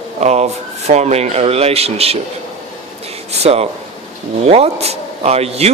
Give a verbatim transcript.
of forming a relationship. So, what are you